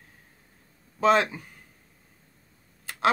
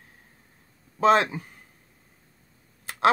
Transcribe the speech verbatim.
But